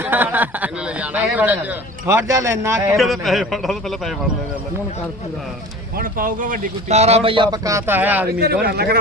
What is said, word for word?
ਫੜ ਜਾ ਲੈਣਾ ਕਿਹੜੇ ਪੈਸੇ ਫੜਦਾ ਪਹਿਲਾਂ ਪੈਸੇ ਫੜ ਲੈ ਹੁਣ ਕਰ ਪੂਰਾ ਹੁਣ ਪਾਊਗਾ ਵੱਡੀ ਕੁੱਟੀ ਤਾਰਾ ਭਈਆ ਪਕਾਤਾ ਹੈ ਆਦਮੀ